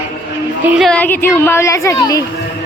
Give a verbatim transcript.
तिकडे किती उमावल्या सगळी.